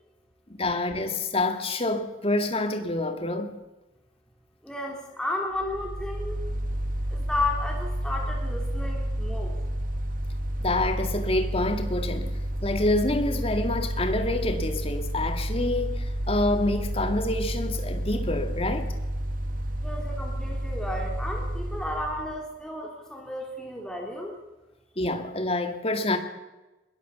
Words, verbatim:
That is such a personality glue up, bro. Yes, and one more thing is that I just started listening more. That is a great point to put in. Like listening is very much underrated these days. Actually, uh, makes conversations deeper, right? Yes, you're completely right. And people around us, they also somewhere feel valued. Yeah, like personality.